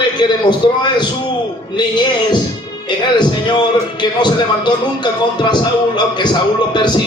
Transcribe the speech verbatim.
que demostró en su niñez en el Señor, que no se levantó nunca contra Saúl, aunque Saúl lo persiguió.